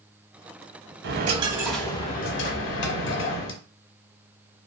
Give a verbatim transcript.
(no speech)